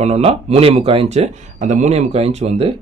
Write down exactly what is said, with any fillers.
பண்ணோம்னா மூணே முக்கால் இன்ச்சு. அந்த மூணே முக்கால் இன்ச் வந்து